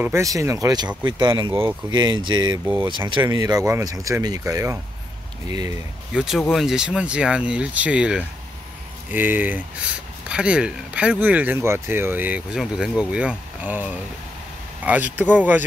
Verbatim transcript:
뺄 수 있는 거래처 갖고 있다는 거, 그게 이제 뭐 장점이라고 하면 장점이니까요. 예, 요쪽은 이제 심은 지 한 일주일, 예, 팔 일, 팔, 구 일 된 것 같아요. 예, 그 정도 된 거고요. 어, 아주 뜨거워가지고